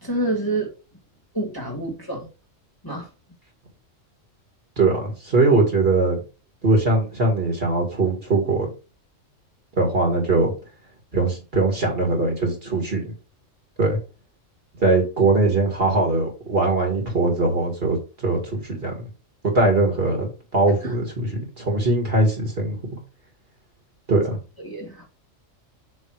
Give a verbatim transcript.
真的是误打误撞吗？对啊，所以我觉得，如果像像你想要出出国的话，那就不用不用想任何东西，就是出去，对，在国内先好好的玩完一波之后就，就出去这样，不带任何包袱的出去，重新开始生活。对啊，